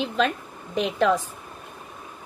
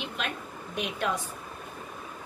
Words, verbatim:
Even datas.